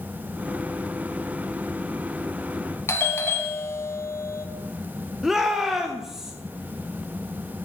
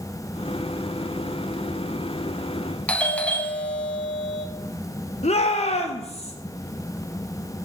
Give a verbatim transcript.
Loose!